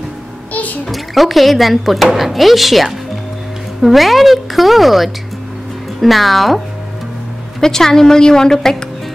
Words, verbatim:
Asia. Okay, then put it on Asia. Very good. Now, which animal you want to pick?